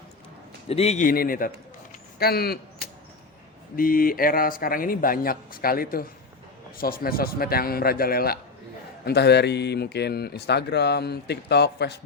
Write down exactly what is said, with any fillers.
Jadi gini nih Tat, kan di era sekarang ini banyak sekali tuh sosmed-sosmed yang merajalela, entah dari mungkin Instagram, TikTok, Facebook.